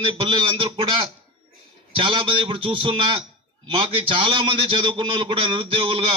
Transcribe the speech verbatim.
పిల్లలందరూ కూడా చాలా మంది ఇప్పుడు చూస్తున్నా మాకు చాలా మంది చదువుకున్న వాళ్ళు కూడా నిరుద్యోగులుగా